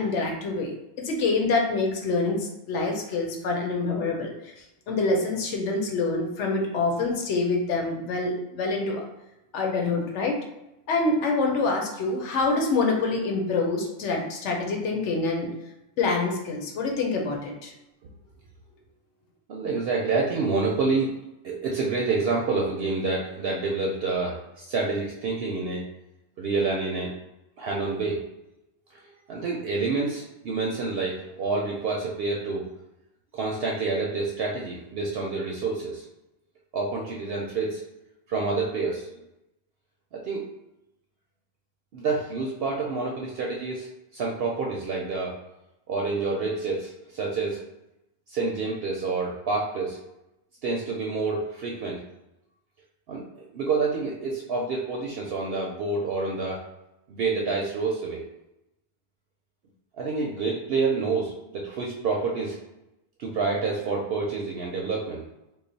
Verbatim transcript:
interactive way. It's a game that makes learning s- life skills fun and memorable. And the lessons children learn from it often stay with them well, well into adulthood, right? And I want to ask you, how does Monopoly improve stra- strategy thinking and planning skills? What do you think about it? Well, exactly. I think Monopoly i- it's a great example of a game that that developed uh, strategic thinking in a real and in a hand-on way. And the elements you mentioned, like all requires a player to constantly adapt their strategy based on their resources, opportunities, and threats from other players. I think the huge part of Monopoly strategy is some properties like the orange or red sets, such as Saint James or Park Place, tends to be more frequent on, because I think it's of their positions on the board or on the way the dice rolls away. I think a great player knows that which properties to prioritize for purchasing and development.